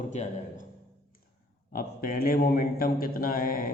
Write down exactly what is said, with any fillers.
के आ जाएगा। अब पहले मोमेंटम कितना है,